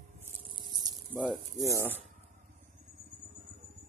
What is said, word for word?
But, you know.